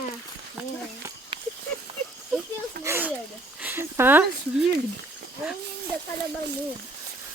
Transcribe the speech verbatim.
Yeah. It feels weird. Huh? It's weird. I'm in the Calabar mood.